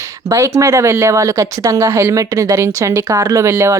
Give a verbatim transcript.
Bike మీద వెళ్ళే వాళ్ళు ఖచ్చితంగా హెల్మెట్ని ధరించండి. కారులో వెళ్ళే వాళ్ళు